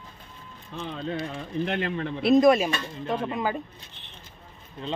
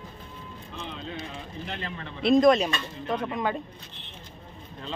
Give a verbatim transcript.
ಇಂಡೋಲಿಯಂ madam ಇಂಡೋಲಿಯಂ ಅದು ತೋರ್ಸಪ್ಪ ಮಾಡಿ